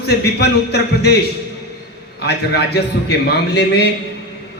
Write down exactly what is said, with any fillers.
से विपन्न उत्तर प्रदेश आज राजस्व के मामले में